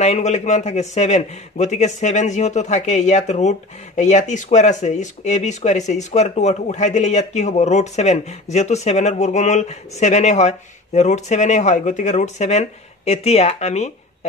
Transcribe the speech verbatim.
nine গলে কিমান থাকে সেভেন গতিকে সেভেন যেহেতু থাকে ইয়াত ৰুট ইয়াত স্কয়ার আছে এ বি স্কয়ার আছে স্কয়ার টু উঠাই দিলে ইয়াত কি হ'ব ৰুট সেভেন যেহেতু সেভেন এর বর্গমূল সেভেন এ হয় ৰুট সেভেন এ হয় গতিকে ৰুট সেভেন এতিয়া আমি